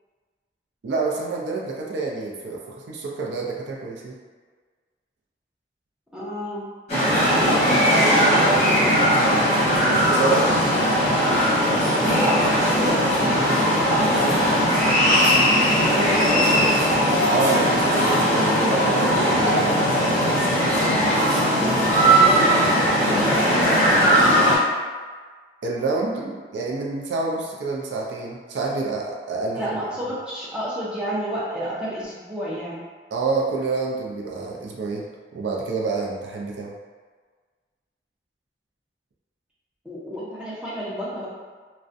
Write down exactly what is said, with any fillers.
لا بس احنا عندنا الدكاترة يعني في في قسم السكر ده دكاترة كويسين. اه. بصراحة. اه يعني حاسس ان الدكاترة عندنا كويسين. الراوند يعني من ساعة ونص كده لساعتين، ساعات بيبقى أقل لا، ما كمان. اقصدش، اقصد يعني وقت كام اسبوع يعني. اه كل راوند بيبقى أسبوعين وبعد كده بقى الامتحان بتاعه. و- وامتحان الفاينل البطنة بقى.